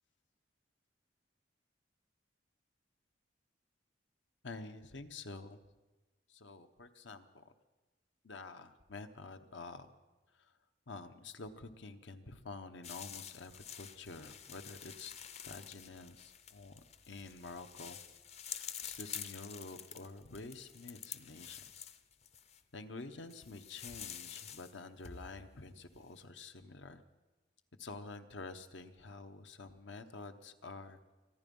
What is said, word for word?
I think so. So, for example, the method of um, slow cooking can be found in almost every culture, whether it's Tajinese or in Morocco, stews in Europe, or raised meats in Asia. The ingredients may change, but the underlying principles are similar. It's also interesting how some methods are